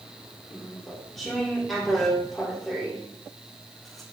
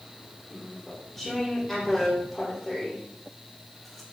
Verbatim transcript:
Chewing Emperor Part three.